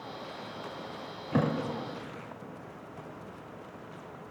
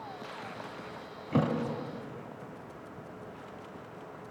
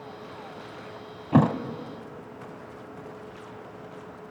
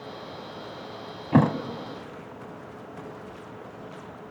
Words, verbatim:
(no speech)